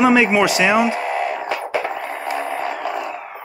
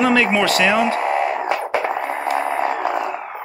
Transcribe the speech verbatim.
I'm gonna make more sound.